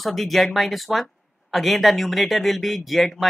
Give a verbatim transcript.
of the z minus one. Again the numerator will be z minus